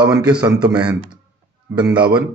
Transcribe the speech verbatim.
वृंदावन के संत महंत। वृंदावन